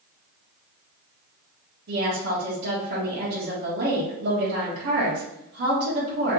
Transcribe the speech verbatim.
The asphalt is dug from the edges of the lake, loaded on carts, hauled to the port